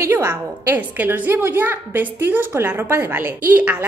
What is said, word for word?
Lo que yo hago es que los llevo ya vestidos con la ropa de ballet y a la